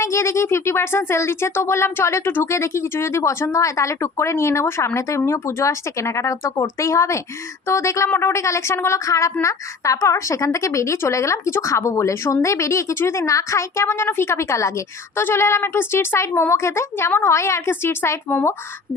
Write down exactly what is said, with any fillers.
গিয়ে দেখি fifty percent sale দিচ্ছে, তো বললাম চলো একটু ঢুকে দেখি, কিছু যদি পছন্দ হয় তাহলে টুক করে নিয়ে নেবো, সামনে তো এমনিও পুজো আসছে, কেনাকাটা তো করতেই হবে। তো দেখলাম মোটামুটি কালেকশানগুলো খারাপ না, তারপর সেখান থেকে বেরিয়ে চলে গেলাম কিছু খাবো বলে। সন্ধ্যায় বেরিয়ে কিছু যদি না খাই কেমন যেন ফিকা ফিকা লাগে, তো চলে এলাম একটু স্ট্রিট সাইড মোমো খেতে, যেমন হয় আর কি স্ট্রিট সাইড মোমো।